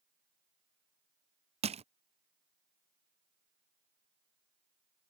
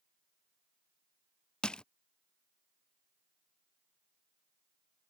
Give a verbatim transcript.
(no speech)